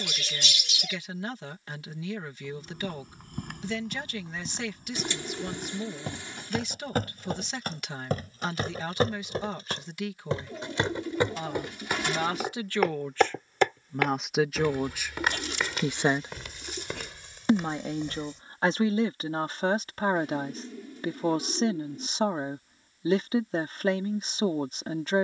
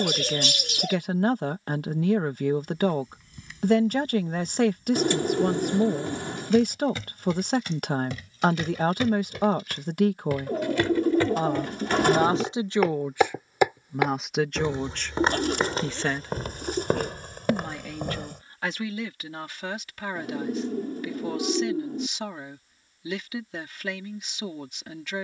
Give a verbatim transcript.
forward again to get another and a nearer view of the dog. Then, judging their safe distance once more, they stopped for the second time under the outermost arch of the decoy. "Ah, Master George, Master George," he said. "My angel, as we lived in our first paradise, before sin and sorrow lifted their flaming swords and drove